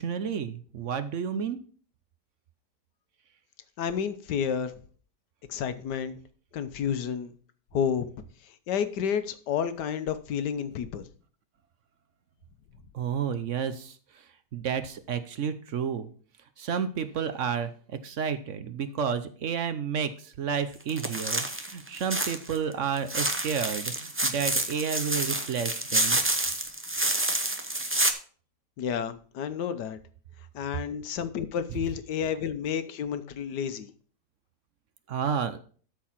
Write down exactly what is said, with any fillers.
Emotionally, what do you mean? I mean, fear, excitement, confusion, hope. A I creates all kind of feeling in people. Oh, yes, that's actually true. Some people are excited because A I makes life easier. Some people are scared that A I will replace them. Yeah, I know that. And some people feel A I will make human cr- lazy. Ah,